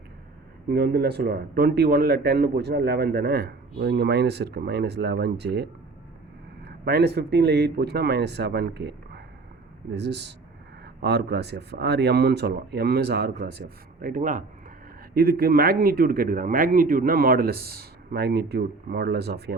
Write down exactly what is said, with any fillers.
இங்கே வந்து என்ன சொல்லுவாங்க, டுவெண்ட்டி ஒனில் டென்னு போச்சுன்னா லெவன் தானே, இங்கே மைனஸ் இருக்குது, minus eleven J. Minus ஃபிஃப்டீனில் eight போச்சுன்னா minus seven K. This is R cross F, R எம்முன்னு சொல்லலாம். M is R cross F, ரைட்டுங்களா? இதுக்கு மேக்னிடியூட் கேட்டுக்கிறாங்க. மேக்னிடியூட்னா modulus, magnitude modulus of M.